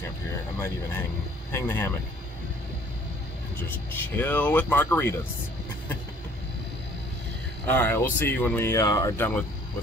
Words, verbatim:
up here. I might even hang hang the hammock and just chill with margaritas. All right, we'll see when we uh, are done with